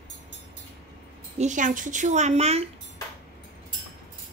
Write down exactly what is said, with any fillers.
你想出去玩吗？